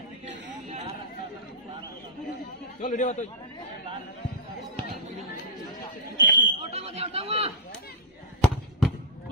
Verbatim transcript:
चल वीडियो तो